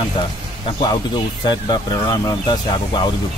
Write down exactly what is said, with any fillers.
ତାଙ୍କୁ ଆଉ ଟିକେ ଉତ୍ସାହିତ ବା ପ୍ରେରଣା ମିଳନ୍ତା, ସେ ଆଗକୁ ଆହୁରି